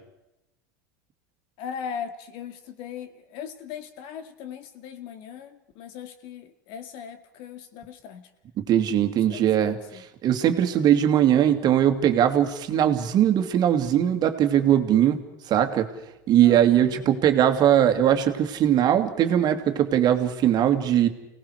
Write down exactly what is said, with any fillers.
É, ti- eu estudei, eu estudei de tarde, também estudei de manhã, mas acho que essa época eu estudava de tarde. Entendi, entendi. Estudava de tarde, É, sim. eu sempre estudei de manhã, então eu pegava o finalzinho do finalzinho da T V Globinho, saca? E aí eu, Aham. tipo, pegava. Eu acho que o final. Teve uma época que eu pegava o final de